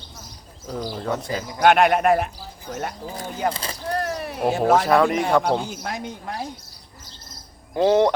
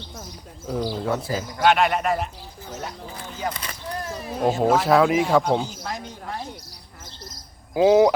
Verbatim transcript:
เออย้อนแสงได้แล้วได้แล้วสวยแล้วโอ้เยี่ยมโอ้โหเช้านี้ครับผมมีอีกไหมมีอีกไหมโอ้